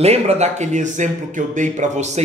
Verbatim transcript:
Lembra daquele exemplo que eu dei para você